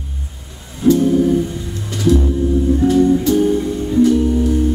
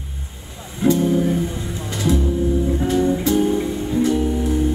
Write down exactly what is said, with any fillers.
(no speech)